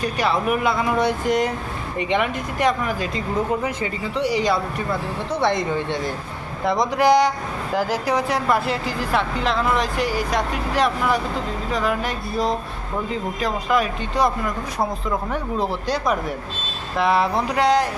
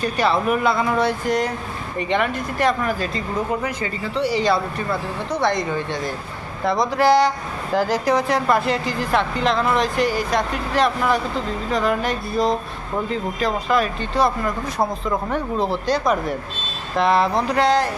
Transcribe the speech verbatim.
একটি আউটলেট লাগানো রয়েছে। এই গ্যারান্টিটিতে আপনারা যেটি গুঁড়ো করবেন সেটি কিন্তু এই আউটলেটটির মাধ্যমে কিন্তু বাইর হয়ে যাবে। তা বন্ধুরা দেখতে পাচ্ছেন পাশে একটি যে চাকতি লাগানো রয়েছে, এই চাকতিটিতে আপনারা কিন্তু বিভিন্ন ধরনের গৃহ পোলট্রি ভুট্টা মশলা এটিতেও আপনারা কিন্তু সমস্ত রকমের গুঁড়ো করতে পারবেন। তা বন্ধুরা